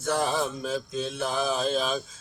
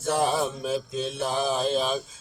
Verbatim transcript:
में पिलाया